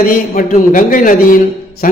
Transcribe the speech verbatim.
நதி மற்றும் கங்கை நதியின்